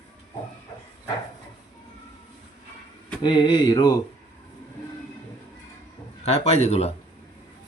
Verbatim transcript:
ए hero काय पाहिजे तुला?